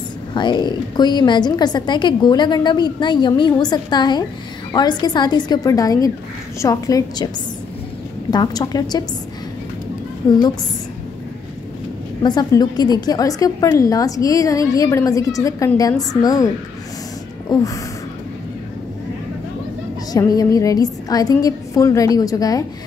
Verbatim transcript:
हाय, कोई इमेजिन कर सकता है कि गोला गंडा भी इतना यमी हो सकता है। और इसके साथ ही इसके ऊपर डालेंगे chocolate chips, dark chocolate chips. Looks बस आप लुक की देखिए। और इसके ऊपर लास्ट ये जो है ये बड़े मज़े की चीज़ है, कंडेंस मिल्क। उफ, yummy yummy ready. I think ये फुल रेडी हो चुका है।